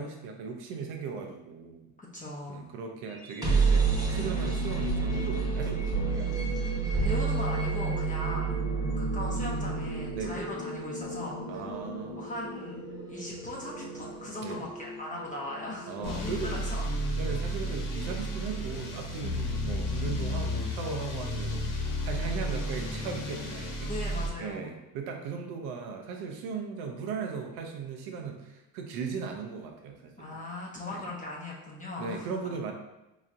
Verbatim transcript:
사실 약간 욕심이 생겨가지고 그쵸. 그렇게 되게 수련한 수영을 좀 할 수 있어요. 배우는 건 아니고 그냥 가까운 수영장에 네. 자유로 다니고 있어서 아. 한 이십 분, 삼십 분? 그 정도밖에 네. 안 하고 나와요. 아, 그래서 네, 사실은 이삼십 분 하고 앞뒤 뭐 운동하고 샤워하고 하는데도 한 한 시간 가까이 시간이 때문에 네, 맞아요. 네, 딱 그 정도가 사실 수영장 물 안에서 할 수 있는 시간은 그 길진 않은 것 같아요. 사실. 아, 저만 그런 게 아니었군요. 네, 그런 분들 많